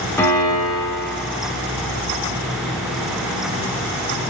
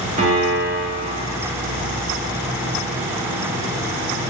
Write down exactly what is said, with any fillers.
(no speech)